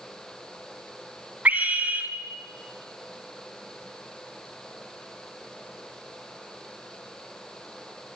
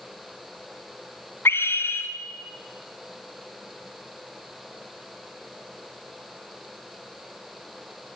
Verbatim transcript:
(no speech)